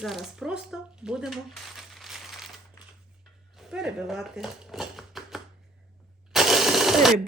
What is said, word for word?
Зараз просто будемо перебивати. Перебивати.